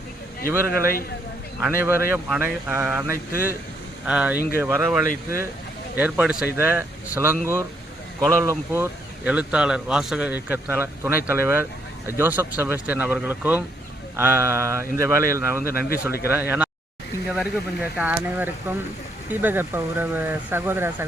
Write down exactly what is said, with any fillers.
இவர்களை அனைவரையும் அணை அணைத்து இங்கு வரவழைத்து ஏற்பாடு செய்த சிலங்கூர் கோலாலம்பூர் எழுத்தாளர் வாசக இயக்க தல துணைத் தலைவர் ஜோசப் செபஸ்டியன் அவர்களுக்கும் இந்த வேளையில் நான் வந்து நன்றி சொல்லிக்கிறேன். ஏன்னா இங்கே வருகை புரிந்த அனைவருக்கும் தீபகற்ப உறவு சகோதர